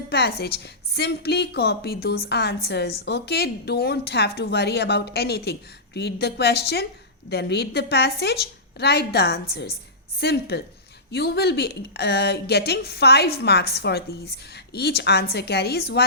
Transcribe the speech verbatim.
passage. Simply copy those answers. Okay, don't have to worry about anything. Read the question, then read the passage, write the answers. Simple. You will be uh, getting five marks for these. Each answer carries one